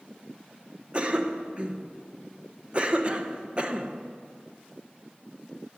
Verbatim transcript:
(no speech)